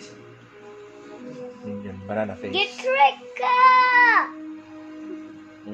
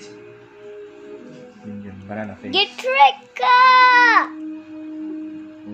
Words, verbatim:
Banana face. Get tricked!